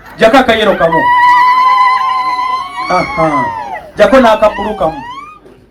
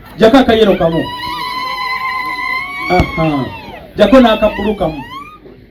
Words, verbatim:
Jaka kayero kamu. Aha. Jako na akapuru kamu.